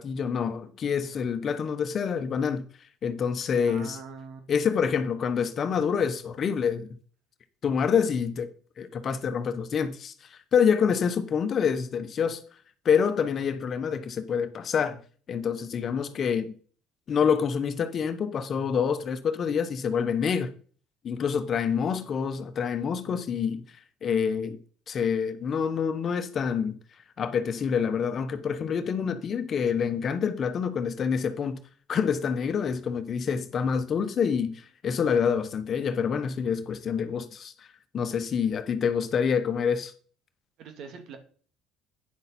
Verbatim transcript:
Y yo no, aquí es el plátano de cera, el banano. Entonces, Ah, ese, por ejemplo, cuando está maduro es horrible. Tú muerdes y te, eh, capaz te rompes los dientes. Pero ya cuando está en su punto es delicioso. Pero también hay el problema de que se puede pasar. Entonces, digamos que no lo consumiste a tiempo, pasó dos, tres, cuatro días y se vuelve negro. Incluso trae moscos, atrae moscos y eh, se, no, no, no es tan apetecible, la verdad. Aunque, por ejemplo, yo tengo una tía que le encanta el plátano cuando está en ese punto. Cuando está negro es como que dice está más dulce y eso le agrada bastante a ella. Pero bueno, eso ya es cuestión de gustos. No sé si a ti te gustaría comer eso. pero ustedes el, pla-